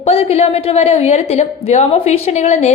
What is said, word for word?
മുപ്പത് കിലോമീറ്റർ വരെ ഉയരത്തിലും വ്യോമ ഭീഷണികളെ